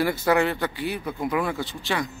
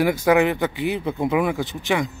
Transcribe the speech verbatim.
Tiene que estar abierto aquí para comprar una cachucha.